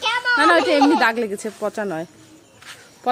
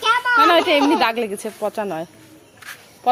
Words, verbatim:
না না, ওটা এমনি দাগ লেগেছে, পচা নয়।